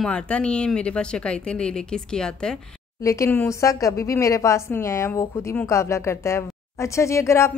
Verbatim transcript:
मारता नहीं है, मेरे पास शिकायतें ले लेके इसकी आता है, लेकिन मूसा कभी भी मेरे पास नहीं आया, वो खुद ही मुकाबला करता है। अच्छा जी, अगर आप